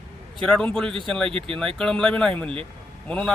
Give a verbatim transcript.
चिराडून police स्टेशनला घेतली नाही, कळमला बी नाही म्हणले, म्हणून